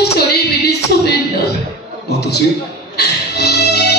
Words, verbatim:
Sorry, Minister. What to say?